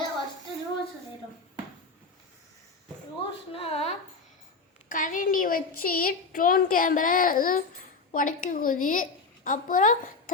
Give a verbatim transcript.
First rules சொல்லிடும். ரூல்ஸ்னா கரண்டி வச்சு ட்ரோன் கேமரா உடைக்கும் போது, அப்புறம்